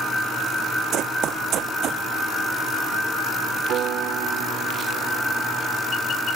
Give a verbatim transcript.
(no speech)